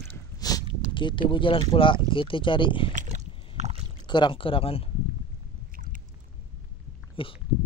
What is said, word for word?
Kita berjalan pula, kita cari kerang-kerangan. Ih.